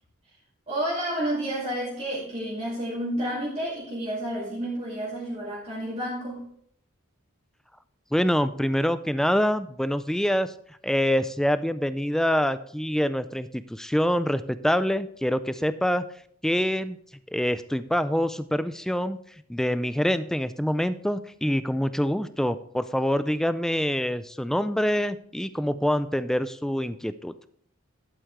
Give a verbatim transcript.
Hola, buenos días. Sabes que, que vine a hacer un trámite y quería saber si me podías ayudar acá en el banco. Bueno, primero que nada, buenos días. Eh, sea bienvenida aquí a nuestra institución respetable. Quiero que sepa que eh, estoy bajo supervisión de mi gerente en este momento y con mucho gusto. Por favor, dígame su nombre y cómo puedo entender su inquietud.